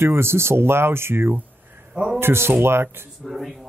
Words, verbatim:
do is this allows you to select